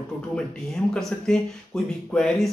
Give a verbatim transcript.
To to में D M कर सकते हैं। कोई भी क्वेरीज